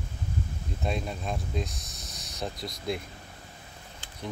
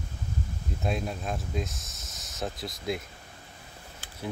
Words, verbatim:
Hindi tayo nag-harvest sa Tuesday.